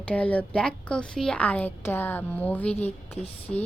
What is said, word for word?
এটা হলো black coffee আর একটা মুভি দেখতেছি।